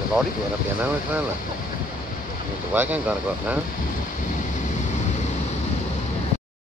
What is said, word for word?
Lorry going up here now as well. The wagon gonna go up now.